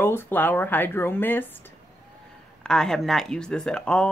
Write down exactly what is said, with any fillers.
Rose Flower Hydro Mist. I have not used this at all.